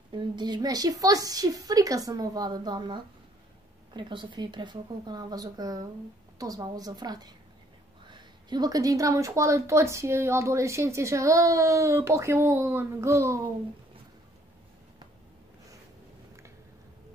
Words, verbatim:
Deci mi-a și fost și frică să mă vadă, doamna. Cred că o să fie prefăcut când am văzut că toți mă auză, frate. Și după când intram în școală, toți adolescenții așa, Pokémon, go!